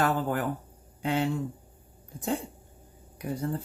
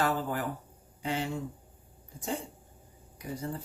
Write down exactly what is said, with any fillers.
olive oil, and that's it. Goes in the